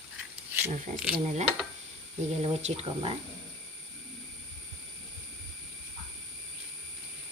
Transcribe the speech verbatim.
Friends ಇದನ್ನೆಲ್ಲ ಹೀಗೆಲ್ಲ ಹೊಚ್ಚಿಟ್ಕೊಂಬ.